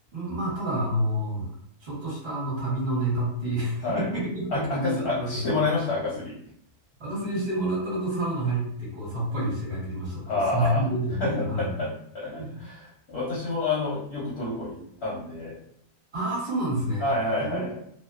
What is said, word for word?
うん、まあ、ただ、あの、ちょっとしたあの旅のネタっていう はい。あ、赤す、あ、してもらいました赤すり？赤すりしてもらったのとサウナ入ってこうさっぱりして帰ってきましたっていう、そんな感じあですね。はい。あ。私もあの、よくトルコに行ったんで、はいはいはいはい。